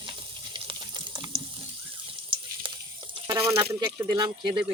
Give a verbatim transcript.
আর আমার নাতনকে একটু দিলাম, খেয়ে দেবে।